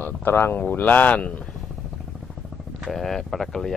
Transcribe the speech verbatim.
terang bulan. Oke, pada kelihatan.